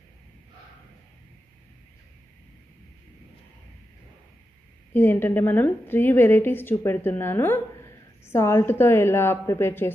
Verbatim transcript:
ఇదేంటంటే మనం three varieties చూపెడుతున్నాను. సాల్ట్తో ఎలా ప్రిపేర్ చేస్తాం